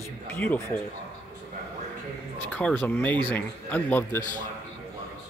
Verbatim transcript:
It's beautiful. This car is amazing. I love this.